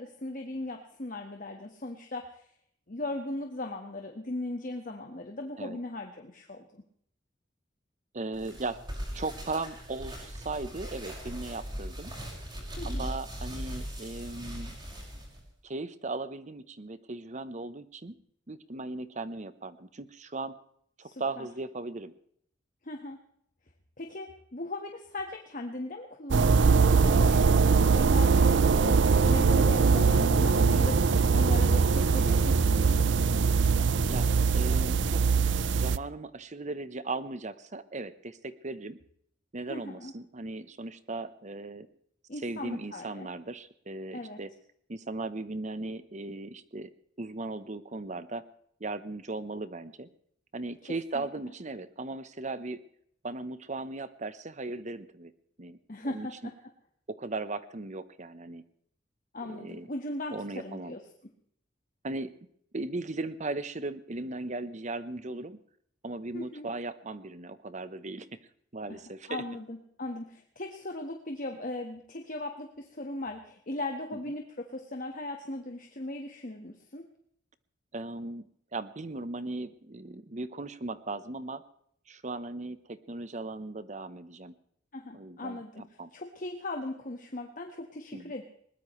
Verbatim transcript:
Arasını vereyim yapsınlar mı derdin? Sonuçta yorgunluk zamanları, dinleneceğin zamanları da bu Evet. hobine harcamış oldun. Eee, ya, çok param olsaydı evet, filmle yaptırırdım Hı hı. ama, hani, emm, keyif de alabildiğim için ve tecrübem de olduğu için büyük ihtimal yine kendim yapardım. Çünkü şu an çok daha Süper. hızlı yapabilirim. Hı hı. Peki, bu hobini sadece kendinde mi kullanıyorsun yoksa çevrende arkadaşlarınla ya da arkadaşlarınla arada sırada yapıyor musun? Ya, eee, çok zamanımı aşırı derece almayacaksa evet, destek veririm. Hı Neden hı. olmasın? Hani, sonuçta, eee, sevdiğim İnsanlık hâli. insanlardır. Eee, işte, Evet. insanlar birbirlerini, eee, işte, uzman olduğu konularda yardımcı olmalı bence. Hani, keyif de aldığım Kesinlikle. için evet ama mesela bir bana mutfağımı yap derse hayır derim tabii. Hani, onun için o kadar vaktim yok yani, hani, Anladım. eee, Ucundan onu tutarım yapamam. diyorsun. Hani, bi bilgilerimi paylaşırım, elimden geldiğince yardımcı olurum ama bir Hı hı. mutfağı yapmam birine, o kadar da değil maalesef. Anladım, anladım. Tek soruluk bir cev eee, tek cevaplık bir sorum var. İleride Hı hı. hobini profesyonel hayatına dönüştürmeyi düşünür müsün? Emm, ya, bilmiyorum, hani, eee, büyük konuşmamak lazım ama şu an, hani, teknoloji alanında devam edeceğim. Hı hı, O yüzden anladım. yapmam. Çok keyif aldım konuşmaktan. Çok Hı teşekkür hı. ed